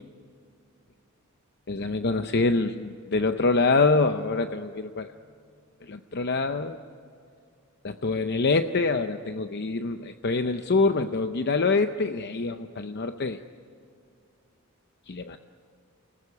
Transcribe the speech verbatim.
Ya me conocí el, del otro lado, ahora tengo que ir para el otro lado. Ya estuve en el este, ahora tengo que ir, estoy en el sur, me tengo que ir al oeste y de ahí vamos para el norte y le mando.